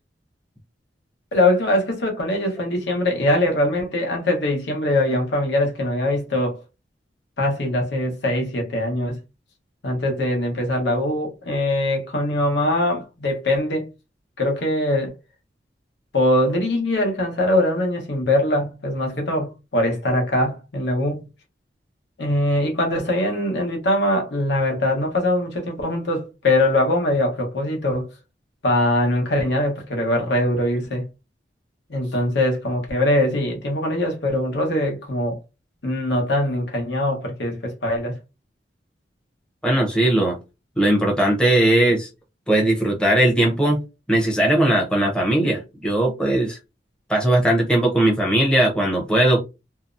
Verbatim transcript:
La última vez que estuve con ellos fue en diciembre y dale, realmente antes de diciembre habían familiares que no había visto fácil hace seis siete años, antes de, de empezar la U. Eh, con mi mamá depende, creo que podría alcanzar a durar un año sin verla, pues más que todo por estar acá en la U. Eh, y cuando estoy en, en Duitama, la verdad no pasamos mucho tiempo juntos, pero lo hago medio a propósito para no encariñarme porque luego es re duro irse. Entonces, como que breve, sí, tiempo con ellos, pero un roce como no tan encañado porque después bailas. Bueno, sí, lo, lo importante es pues disfrutar el tiempo necesario con la, con la familia. Yo pues paso bastante tiempo con mi familia cuando puedo.